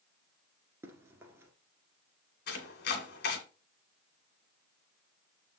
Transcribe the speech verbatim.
(no speech)